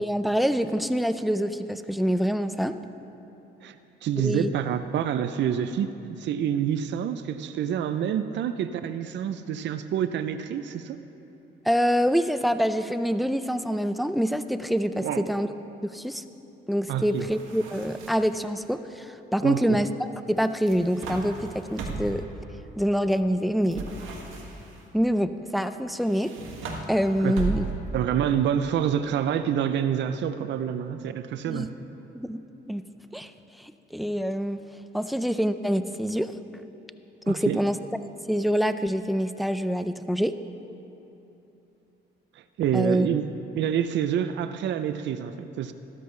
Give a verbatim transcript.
Et en parallèle, j'ai continué la philosophie parce que j'aimais vraiment ça. Tu disais Et par rapport à la philosophie, c'est une licence que tu faisais en même temps que ta licence de Sciences Po et ta maîtrise, c'est ça? euh, oui, c'est ça. Bah, j'ai fait mes deux licences en même temps, mais ça, c'était prévu parce que c'était un double cursus. Donc, c'était OK. prévu euh, avec Sciences Po. Par contre, le OK. master, c'était pas prévu. Donc, c'était un peu plus technique de, de m'organiser. Mais, mais bon, ça a fonctionné. Ouais. Euh, T'as vraiment une bonne force de travail puis d'organisation, probablement. C'est impressionnant. Et euh, ensuite, j'ai fait une année de césure. Donc, c'est pendant OK. cette année de césure-là que j'ai fait mes stages à l'étranger. Et euh, Euh, une, une année de césure après la maîtrise, en fait. C'est ça?